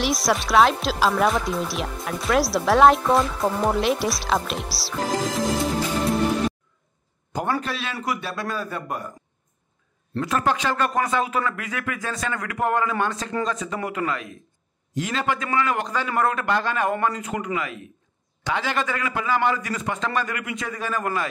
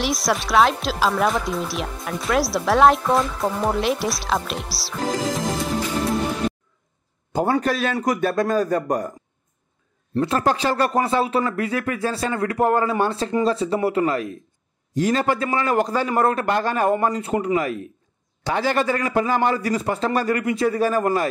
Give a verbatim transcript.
Please subscribe to Amravati Media and press the bell icon for more latest updates. Pawan Kalyan కు దెబ్బ మీద దెబ్బ. మిత్రపక్షాలుగా కొనసాగుతున్న బీజేపీ జనసేన విడిపోవాలని మానసికంగా సిద్ధమవుతున్నాయి. ఈ నేపథ్యంలోనే ఒకదాన్ని మరొకటి బాగానే అవమానించుకుంటున్నాయి. తాజాగా జరిగిన పరిణామాలు దీన్ని స్పష్టంగా నిరూపించేదిగానే ఉన్నాయి.